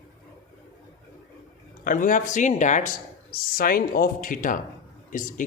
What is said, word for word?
And we have seen that sine of theta is